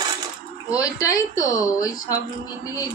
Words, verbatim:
ওইটাই তো, ওই সব মিলিয়ে